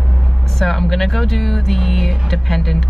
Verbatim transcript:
So I'm gonna go do the dependent